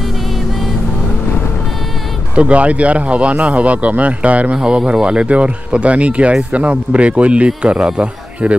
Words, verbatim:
तो गाइस यार हवा ना हवा कम है, टायर में हवा भरवा लेते और पता नहीं क्या है इसका ना ब्रेक ऑयल लीक कर रहा था। ये